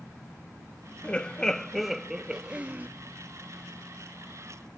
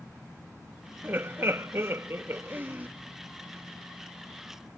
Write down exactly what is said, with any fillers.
(no speech)